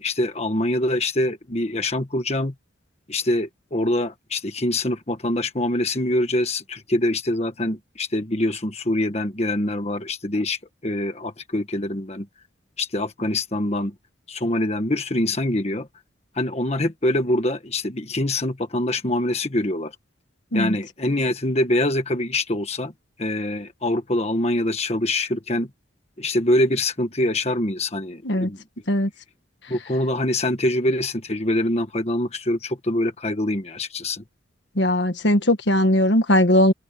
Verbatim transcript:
İşte Almanya'da işte bir yaşam kuracağım. İşte orada işte ikinci sınıf vatandaş muamelesi mi göreceğiz? Türkiye'de işte zaten işte biliyorsun Suriye'den gelenler var. İşte değişik e, Afrika ülkelerinden, işte Afganistan'dan, Somali'den bir sürü insan geliyor. Hani onlar hep böyle burada işte bir ikinci sınıf vatandaş muamelesi görüyorlar. Yani Evet. en nihayetinde beyaz yaka bir iş de olsa e, Avrupa'da, Almanya'da çalışırken işte böyle bir sıkıntı yaşar mıyız? Hani Evet. Evet. bu konuda hani sen tecrübelisin, tecrübelerinden faydalanmak istiyorum. Çok da böyle kaygılıyım ya açıkçası. Ya seni çok iyi anlıyorum. Kaygılı